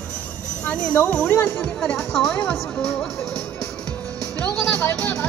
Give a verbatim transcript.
아니 너무 우리만 찍으니까 내가 당황해가지고. 그러거나 말거나